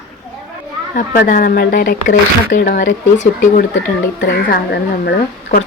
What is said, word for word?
അപ്പോൾ അതാ നമ്മളുടെ ഡെക്കറേഷനൊക്കെ ഇടം വരെ എത്തി ചുറ്റി കൊടുത്തിട്ടുണ്ട്. ഇത്രയും സാധനം നമ്മൾ കുറച്ച്